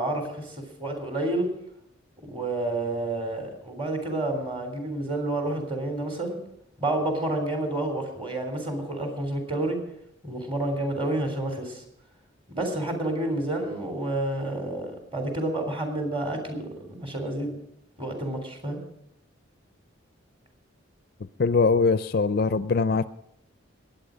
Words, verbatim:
اعرف اخس في وقت قليل و... وبعد كده لما اجيب الميزان اللي هو اروح التمرين ده مثلا، بقعد بتمرن جامد و... يعني مثلا باكل ألف وخمسمية كالوري وبتمرن جامد قوي عشان اخس، بس لحد ما اجيب الميزان. وبعد كده بقى بحمل بقى اكل عشان ازيد وقت الماتش، فاهم؟ طب حلو قوي يا اسطى، والله ربنا معاك.